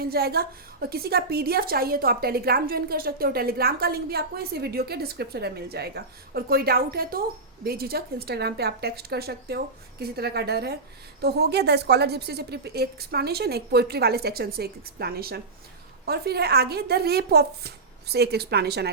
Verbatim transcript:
जाएगा। और किसी का पीडीएफ चाहिए तो आप टेलीग्राम ज्वाइन कर सकते हो, टेलीग्राम का लिंक भी आपको इसी वीडियो के डिस्क्रिप्शन में मिल जाएगा। और कोई डाउट है तो बेझिझक इंस्टाग्राम पे आप टेक्स्ट कर सकते हो, किसी तरह का डर है तो। हो गया द स्कॉलर जिप्सी से एक एक्सप्लेनेशन, एक पोइट्री वाले सेक्शन से एक एक्सप्लेनेशन, और फिर है आगे द रेप ऑफ से एक एक्सप्लेनेशन है।